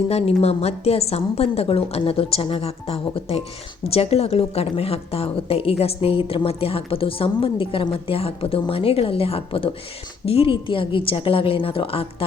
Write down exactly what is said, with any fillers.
ನಿಮ್ಮ ಮಧ್ಯ ಸಂಬಂಧಗಳು ಅನ್ನೋದು ಚೆನ್ನಾಗಾಗ್ತಾ ಹೋಗುತ್ತೆ, ಜಗಳಗಳು ಕಡಿಮೆ ಆಗ್ತಾ ಹೋಗುತ್ತೆ. ಈಗ ಸ್ನೇಹಿತರ ಮಧ್ಯೆ ಆಗ್ಬೋದು, ಸಂಬಂಧಿಕರ ಮಧ್ಯೆ ಆಗ್ಬೋದು, ಮನೆಗಳಲ್ಲೇ ಆಗ್ಬೋದು, ಈ ರೀತಿಯಾಗಿ ಜಗಳಗಳೇನಾದರೂ ಆಗ್ತಾ